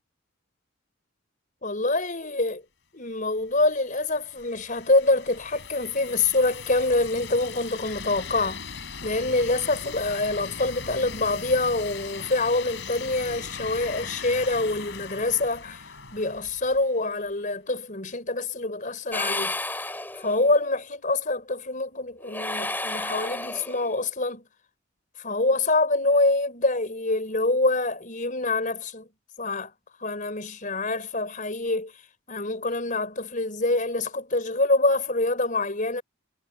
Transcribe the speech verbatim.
والله الموضوع للأسف مش هتقدر تتحكم فيه بالصورة الكاملة اللي انت ممكن تكون متوقعها، لأن للأسف ال- الأطفال بتقلد بعضيها، وفي عوامل تانية الشوارع الشارع والمدرسة بيأثروا على الطفل، مش انت بس اللي بتأثر عليه. فهو المحيط أصلا الطفل ممكن يكون اللي حواليه بيسمعوا أصلا، فهو صعب ان هو يبدأ ي- اللي هو يمنع نفسه. ف... فانا مش عارفة حقيقي انا ممكن امنع الطفل ازاي، الا إذا كنت اشغله بقى في رياضة معينة.